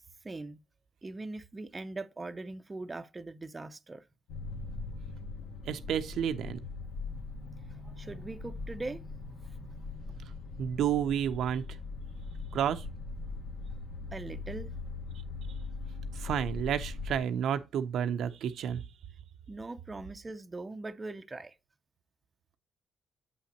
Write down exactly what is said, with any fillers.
Same, even if we end up ordering food after the disaster. Especially then. Should we cook today? Do we want cross? A little. Fine, let's try not to burn the kitchen. No promises though, but we'll try.